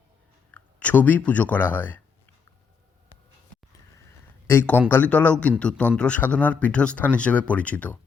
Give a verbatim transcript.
ছবি পুজো করা হয়। এই কঙ্কালীতলাও কিন্তু তন্ত্র সাধনার পীঠস্থান হিসেবে পরিচিত।